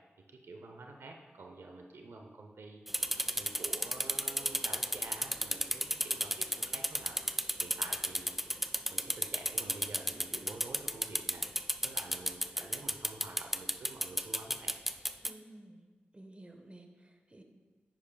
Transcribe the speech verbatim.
Thì cái kiểu văn hóa nó khác, còn giờ mình chuyển qua một công ty của đa quốc gia á, mình thấy cái kiểu làm việc nó khác với lại hiện tại thì mình cái tình trạng của mình bây giờ là mình bị bối rối trong công việc nè, với lại mình cảm giác mình không hòa đồng được với mọi người xung quanh á bạn. Ừm, mình hiểu nè. Thì